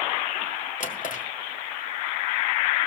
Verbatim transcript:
(no speech)